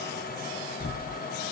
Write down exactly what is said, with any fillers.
(no speech)